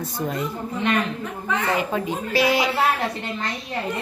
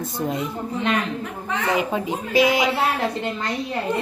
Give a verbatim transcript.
สวยนั่งใส่พอดีเป๊ะ